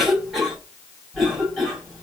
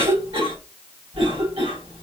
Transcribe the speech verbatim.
(no speech)